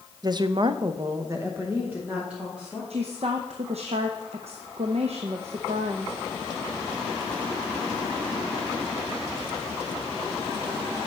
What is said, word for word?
It is remarkable that Eponine did not talk so. She stopped with a sharp exclamation of surprise.